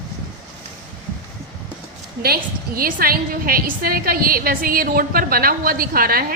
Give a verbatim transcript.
next ये sign जो है इस तरह का, ये वैसे ये रोड पर बना हुआ दिखा रहा है,